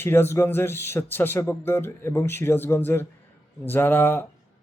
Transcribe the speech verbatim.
সিরাজগঞ্জের স্বেচ্ছাসেবকদের এবং সিরাজগঞ্জের যারা